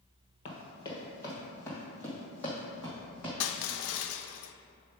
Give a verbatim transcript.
(no speech)